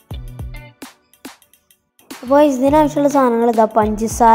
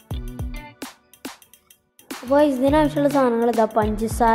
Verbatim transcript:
അപ്പോൾ ഇതിനാവശ്യമുള്ള സാധനങ്ങൾ ഇതാ പഞ്ചസാര